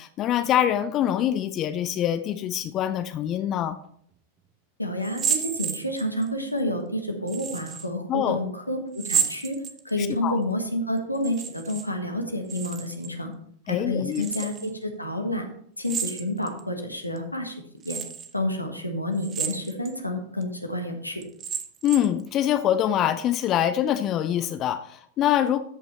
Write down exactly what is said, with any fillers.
能让家人更容易理解这些地质奇观的成因呢？有呀，这些景区常常会设有地质博物馆和互动哦，科普展区，可以是吗？通过模型和多媒体的动画了解地貌的形成，还哎，可以参有意思。加地质导览、亲子寻宝或者是化石体验，动手去模拟岩石分层，更直观有趣。嗯，这些活动啊，听起来真的挺有意思的。那如